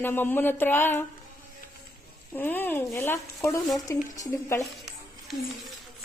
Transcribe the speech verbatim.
ನಮ್ಮ ಅಮ್ಮನ ಹತ್ರ ಹ್ಮ್ ಎಲ್ಲ ಕೊಡು ನೋಡ್ತೀನಿ ಚಿನ್ನದ ಬಳೆ.